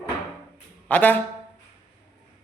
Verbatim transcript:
आता